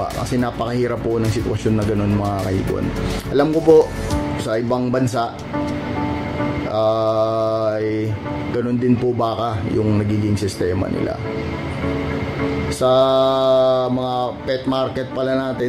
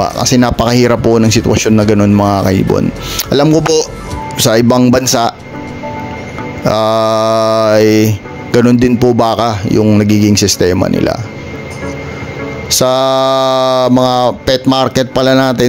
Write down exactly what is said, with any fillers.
Kasi napakahirap po ng sitwasyon na ganun mga kaibon. Alam ko po sa ibang bansa ay ganun din po baka yung nagiging sistema nila. Sa mga pet market pala natin